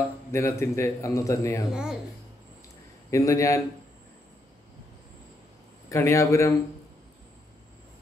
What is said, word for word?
ദിനത്തിൻ്റെ അന്ന് തന്നെയാണ്. ഇന്ന് ഞാൻ കണിയാപുരം